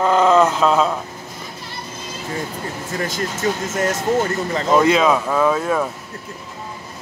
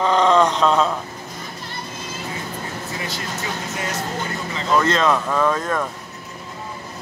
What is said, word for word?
Uh, to that shit tilt his ass forward, he gonna be like, oh, oh yeah, oh uh, yeah.